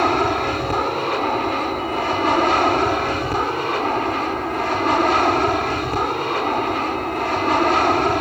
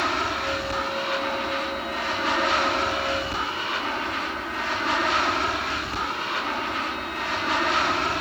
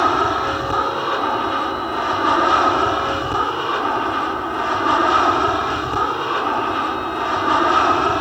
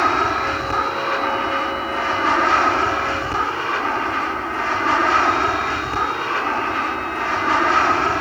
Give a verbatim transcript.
(no speech)